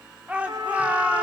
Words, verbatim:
(no speech)